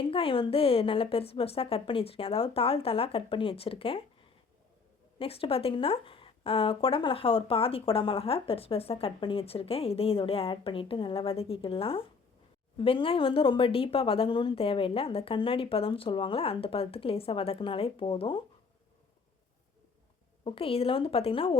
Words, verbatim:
வெங்காயம் வந்து நல்லா பெருசு பெருசாக கட் பண்ணி வச்சுருக்கேன், அதாவது தாள் தாளாக கட் பண்ணி வச்சுருக்கேன். நெக்ஸ்ட்டு பார்த்திங்கன்னா குடமிளகா ஒரு பாதி குடமிளகா பெருசு பெருசாக கட் பண்ணி வச்சுருக்கேன். இதையும் இதோடய ஆட் பண்ணிவிட்டு நல்லா வதக்கிக்கலாம். வெங்காயம் வந்து ரொம்ப டீப்பாக வதங்கணும்னு தேவையில்லை, அந்த கண்ணாடி பதம்னு சொல்லுவாங்களே அந்த பதத்துக்கு லேசாக வதக்கினாலே போதும். ஓகே, இதில் வந்து பார்த்திங்கன்னா